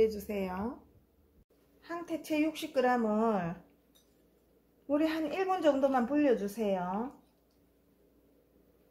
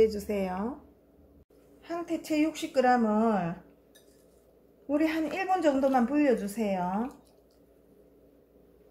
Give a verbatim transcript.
해주세요. 항태채 육십 그램을 물에 한 일 분 정도만 불려주세요.